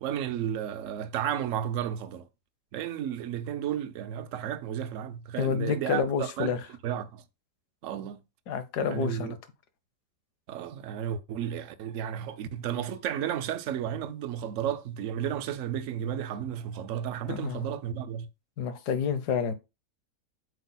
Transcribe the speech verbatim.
ومن التعامل مع تجار المخدرات، لان الاثنين دول يعني اكتر حاجات مؤذيه في العالم. تخيل ان يوديك دي كلبوش في الاخر، تضيعك اصلا. اه والله على الكلبوش على يعني طول. اه يعني وال- يعني حو- انت المفروض تعمل لنا مسلسل يوعينا ضد المخدرات، يعمل لنا مسلسل بريكنج باد يحببنا في المخدرات. انا حبيت آه. المخدرات من بعده اصلا. محتاجين فعلا.